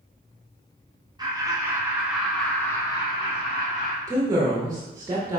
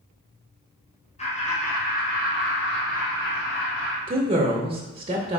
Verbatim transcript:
Two girls stepped